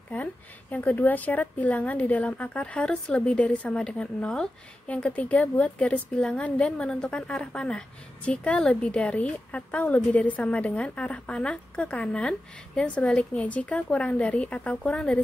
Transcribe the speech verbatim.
kan? Yang kedua, syarat bilangan di dalam akar harus lebih dari sama dengan nol. Yang ketiga, buat garis bilangan dan menentukan arah panah. Jika lebih dari atau lebih dari sama dengan arah panah ke kanan, dan sebaliknya jika kurang dari atau kurang dari